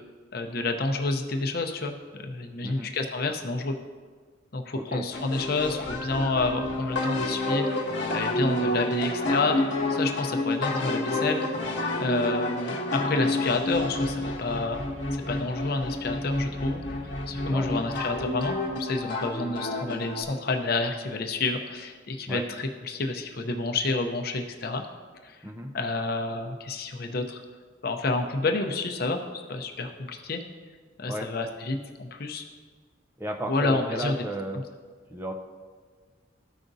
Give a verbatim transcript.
heu, de la dangerosité des choses, tu vois? Heu, Mmh imagine mh. tu casses un verre, c'est dangereux. Donc faut prendre OK. soin des choses, faut bien avoir prendre le temps d'essuyer, heu, et bien de laver et cetera. Donc ça, je pense, ça pourrait être bien pour la vaisselle. Hem, après l'aspirateur, en soi, ça fait pas c'est pas dangereux un aspirateur, je trouve. Sauf que moi, Ouais. j'aurais un aspirateur à main, comme ça, ils auront pas besoin de se trimballer une centrale derrière qui va les suivre et qui va Ouais. être très compliqué parce qu'il faut débrancher, rebrancher et cetera. Mmh mh. Heu, qu'est-ce qu'il y aurait d'autre? Bah, en faire un coup de balai aussi, ça va, c'est pas super compliqué. Heu, ça Ouais. va assez vite en plus. Et à partir Voilà, de on va quel dire âge, des trucs heu, comme ça. tu dois